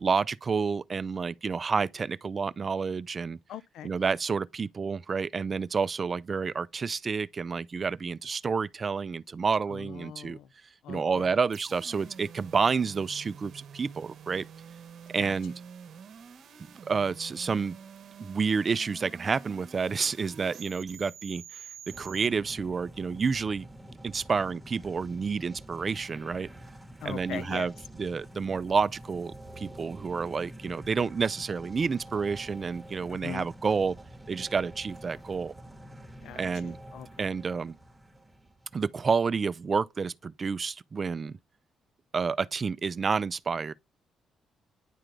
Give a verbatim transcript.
logical and, like, you know, high technical lo knowledge and, you Okay. know, that sort of people, right? And then it's also, like, very artistic and, like, you gotta be into storytelling, into modeling, into, Oh, you know, all that okay. other stuff. So it's it combines those two groups of people, right? Gotcha. And uh, s some weird issues that can happen with that is is that, you know, you got the the creatives who are, you know, usually inspiring people or need inspiration, right? And then you Okay, have yes. the the more logical people who are like, you know, they don't necessarily need inspiration and, you know, when they have a Mhm. goal, they just gotta achieve that goal. And Gotcha. Okay. and, um, the quality of work that is produced when, uh, a team is not inspired